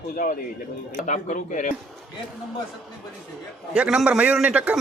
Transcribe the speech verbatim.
એક નંબર મયુરની ટક્કર